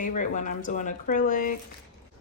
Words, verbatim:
Favorite when I'm doing acrylic.